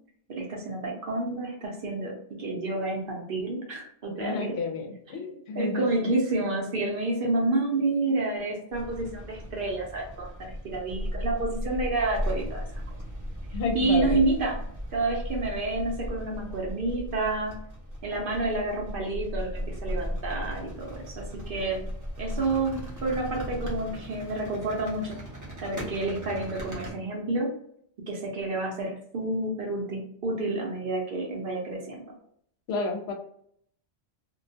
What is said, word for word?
Él está haciendo taekwondo, está haciendo y que yoga infantil. O sea, Ay, qué bien. es comiquísimo. Así él me dice, mamá, mira, esta posición de estrella, ¿sabes? Cuando están estiraditos, la posición de gato y todas esas cosas. Y nos imita. Cada vez que me ve, no sé, con una mancuernita, en la mano él agarra un palito, él me empieza a levantar y todo eso. Así que eso, por una parte, como que me reconforta mucho. Saber que él está viendo como ese ejemplo y que sé que le va a ser súper útil, útil a medida que él vaya creciendo. Claro,